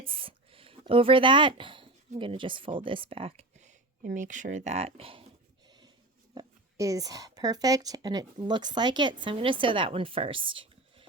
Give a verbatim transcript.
over that. I'm going to just fold this back and make sure that is perfect, and it looks like it. So I'm going to sew that one first.